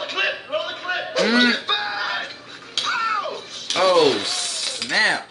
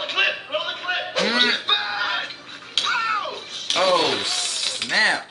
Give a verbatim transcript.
Clip, roll the clip. Mm. Oh, snap.